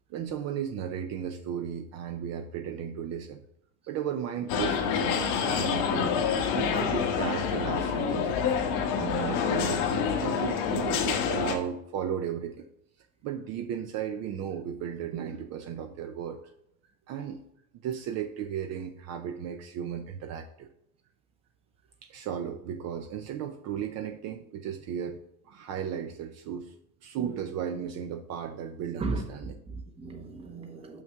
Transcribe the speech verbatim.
When someone is narrating a story and we are pretending to listen, but our mind keeps wandering, we can ask we have followed everything. But deep inside, we know we filtered ninety percent of their words. And this selective hearing habit makes human interactive shallow because instead of truly connecting, we just hear highlights that suit, suit us while missing the part that build understanding.